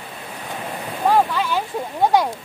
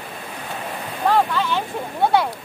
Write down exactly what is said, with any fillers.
Đâu cái em xuống như thế.